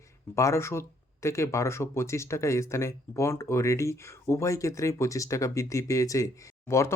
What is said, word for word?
বারোশো থেকে বারোশো পঁচিশ টাকা এই স্থানে বন্ড ও রেডি উভয় ক্ষেত্রেই পঁচিশ টাকা বৃদ্ধি পেয়েছে। বর্তমান